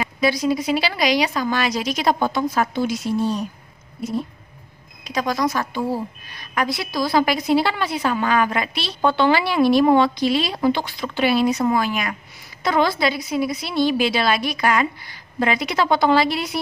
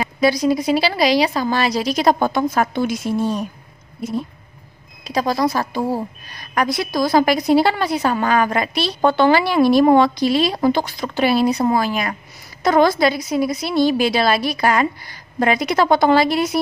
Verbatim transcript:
dari sini ke sini kan gayanya sama, jadi kita potong satu di sini. Di sini kita potong satu. Habis itu sampai ke sini kan masih sama, berarti potongan yang ini mewakili untuk struktur yang ini semuanya. Terus dari sini ke sini beda lagi kan, berarti kita potong lagi di sini.